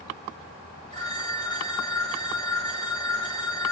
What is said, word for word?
(no speech)